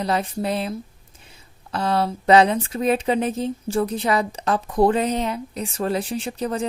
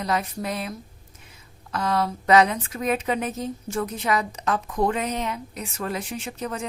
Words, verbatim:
life में balance create करने की, जो कि शायद आप खो रहे हैं इस रिलेशनशिप की वजह